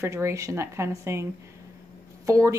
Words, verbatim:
refrigeration, that kind of thing. forty